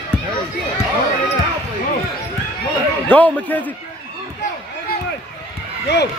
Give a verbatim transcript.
Go, Mackenzie. Go.